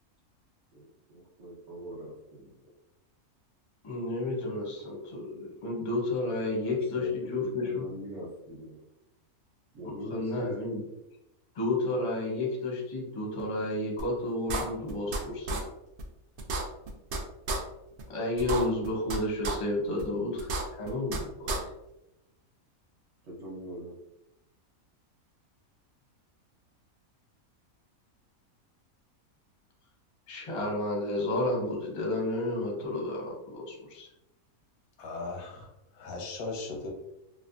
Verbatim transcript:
نمیدونستم تو من دو تا رای یک داشتی جفتشون. خب نه این دو تا رای یک داشتی، دو تا رای یکات آوردن تو بازپرسی. اگه روز به خودش رو سیو داده بود همون بود. شرمند هزارم بودی، دلم نمیومد تو رو دارم بازپرسی. هشتاش شده